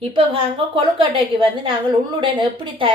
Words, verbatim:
இப்போ வாங்க கொழுக்கட்டைக்கு வந்து நாங்கள் உள்ளுடன் எப்படி